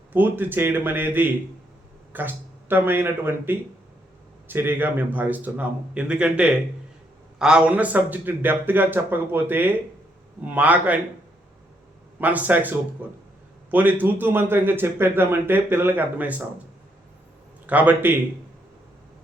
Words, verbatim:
పూర్తి చేయడం అనేది కష్టమైనటువంటి చర్యగా మేము భావిస్తున్నాము. ఎందుకంటే ఆ ఉన్న సబ్జెక్ట్ డెప్త్గా చెప్పకపోతే మాకు మనస్సాక్షి ఒప్పుకోదు. పోనీ తూతూ మంత్రంగా చెప్పేద్దామంటే పిల్లలకి అర్థమై సాగుతుంది. కాబట్టి